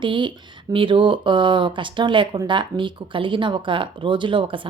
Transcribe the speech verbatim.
మీరు కష్టం లేకుండా మీకు కలిగిన ఒక రోజులో ఒక